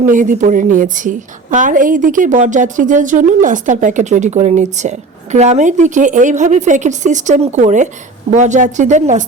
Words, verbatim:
মেহেদি পরে নিয়েছি। আর এই দিকে বরযাত্রীদের জন্য নাস্তার প্যাকেট রেডি করে নিচ্ছে। গ্রামের দিকে এইভাবে প্যাকেট সিস্টেম করে বরযাত্রীদের নাস্তা